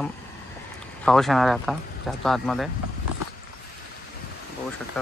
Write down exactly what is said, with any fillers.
पाऊस येणार आहे. आता जातो आतमध्ये, बघू शकता